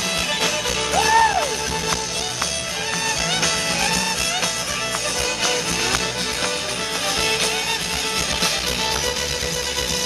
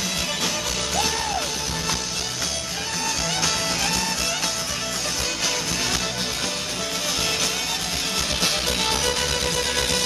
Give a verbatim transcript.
(no speech)